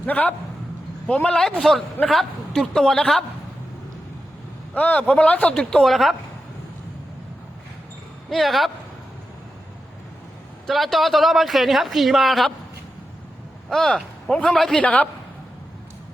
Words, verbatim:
นะครับผมมาไลฟ์สดนะครับจุดตรวจนะครับเออผมมาไลฟ์สดจุดตรวจนะครับนี่ครับจราจรสน.บางเขนนี่ครับขี่มาครับเออผมทำอะไรผิดนะครับ